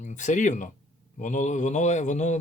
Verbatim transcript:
все рівно. Воно, воно, воно